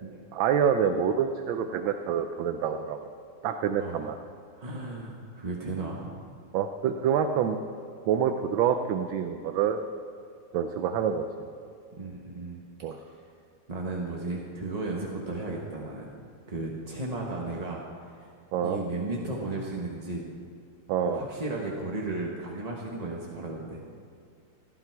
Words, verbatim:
아이언의 모든 체력을 백 미터를 보낸다고 하더라고. 딱 백 미터만. 그게 되나? 어, 그, 그만큼 몸을 부드럽게 움직이는 거를 연습을 하는 거지. 음, 음. 뭐. 나는 뭐지? 그거 연습부터 해야겠다. 나는 그 채마다 내가 어. 이 몇 미터 보낼 수 있는지 어. 확실하게 거리를 가늠할 수 있는 거 연습하라는데.